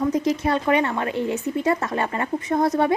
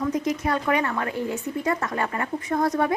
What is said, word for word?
প্রথম থেকে খেয়াল করেন আমার এই রেসিপিটা, তাহলে আপনারা খুব সহজভাবে